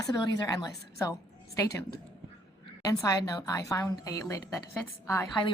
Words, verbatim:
Possibilities are endless, so stay tuned. And side note, I found a lid that fits. I highly